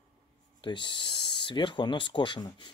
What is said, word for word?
То есть сверху оно скошено.